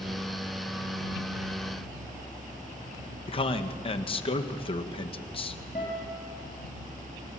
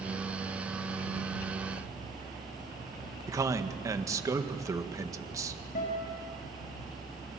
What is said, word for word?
The kind and scope of the repentance